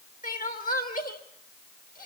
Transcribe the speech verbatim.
They don't love me.